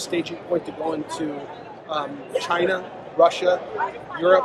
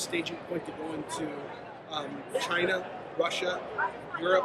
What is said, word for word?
staging point to go into um, China, Russia, Europe.